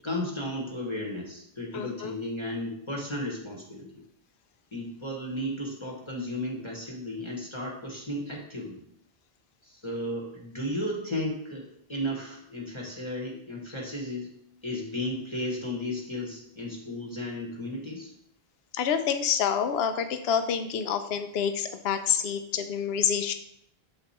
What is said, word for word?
comes down to awareness, critical Mm-hmm. thinking, and personal responsibility. People need to stop consuming passively and start questioning actively. So, do you think enough emphasis, emphasis is, is being placed on these skills in schools and communities? I don't think so. Uh, critical thinking often takes a backseat to memorization.